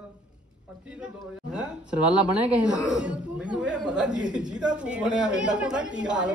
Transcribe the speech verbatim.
ਸਰਵਾਲਾ ਬਣਿਆ ਕਿਸੇ ਦਾ ਮੈਨੂੰ ਇਹ ਪਤਾ ਜੀ ਜਿਹਦਾ ਤੂੰ ਬਣਿਆ ਵੇਖਦਾ ਉਹਦਾ ਕੀ ਹਾਲ